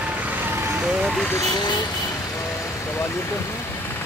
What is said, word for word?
तो अभी देखो ग्वालियर पे हूँ।